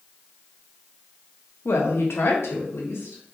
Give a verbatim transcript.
Well, he tried to at least.